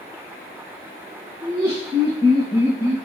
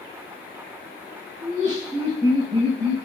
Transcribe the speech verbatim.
(no speech)